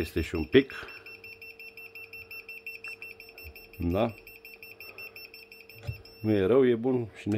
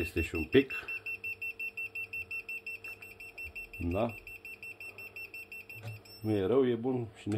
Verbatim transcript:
Este și un pic. Da. Nu e rău, e bun și ne